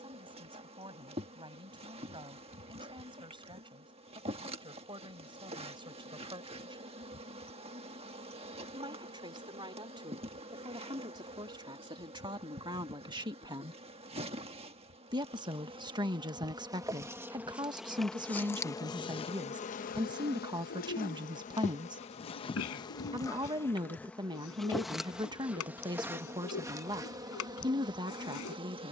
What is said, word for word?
some distance beforehand, writing to and fro, in transverse stretches, like a hunter quartering the soil in search of a purpose. He might have traced them right up to it, but for the hundreds of horse tracks that had trodden the ground like a sheep pen. The episode, strange as unexpected, had caused some disarrangement in his ideas, and seemed to call for a change in his plans. Having already noted that the man who made them had returned to the place where the horse had been left, he knew the backtrack would lead him